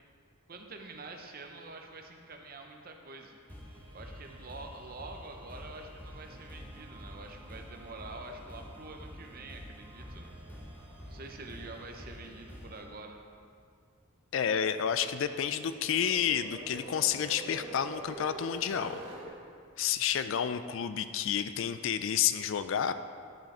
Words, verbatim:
quando terminar este ano, eu acho que vai se encaminhar muita coisa. Eu acho que logo, logo agora, eu acho que não vai ser vendido, né? Eu acho que vai demorar, eu acho que lá pro ano que vem, acredito. Não sei se ele já vai ser vendido por agora. É, eu acho que depende do que, do que ele consiga despertar no campeonato mundial. Se chegar um clube que ele tem interesse em jogar,